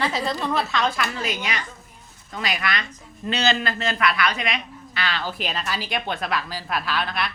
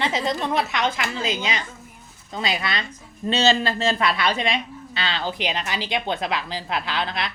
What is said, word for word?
แต่ต้องนวดเท้าชั้นอะไรอย่างเงี้ยตรงไหนคะเนินเนินฝ่าเท้าใช่ไหมอ่าโอเคนะคะนี่แก้ปวดสะบักเนินฝ่าเท้านะคะ